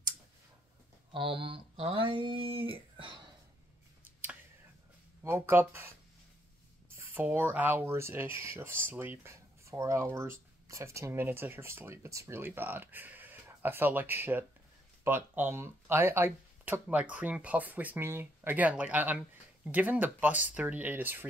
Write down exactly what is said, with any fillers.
Um, I woke up four hours-ish of sleep. Four hours, fifteen minutes-ish of sleep. It's really bad. I felt like shit. But, um, I, I took my cream puff with me. Again, like, I, I'm... Given the bus thirty-eight is free